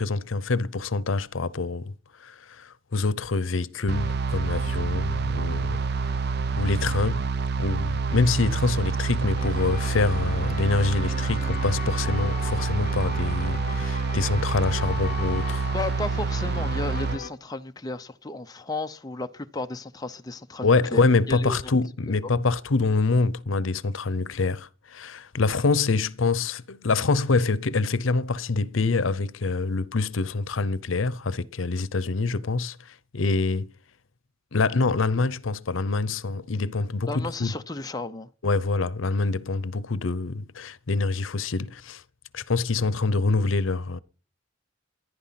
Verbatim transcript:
représente qu'un faible pourcentage par rapport aux, aux autres véhicules comme l'avion ou, ou les trains. Ou, même si les trains sont électriques, mais pour euh, faire euh, l'énergie électrique, on passe forcément, forcément par des, des centrales à charbon ou autres. Pas, pas forcément, il y, a, il y a des centrales nucléaires, surtout en France, où la plupart des centrales, c'est des centrales Ouais, nucléaires. ouais, mais Il y a pas partout, l'éolien aussi, mais pas d'accord? partout dans le monde, on a des centrales nucléaires. La France, et je pense, la France, ouais, fait- elle fait clairement partie des pays avec euh, le plus de centrales nucléaires, avec euh, les États-Unis, je pense. Et la, non, l'Allemagne, je pense pas. L'Allemagne, sont- ils dépendent beaucoup L'Allemagne, c'est trop. surtout du charbon. Ouais, voilà, l'Allemagne dépend beaucoup de d'énergie fossile. Je pense qu'ils sont en train de renouveler leur,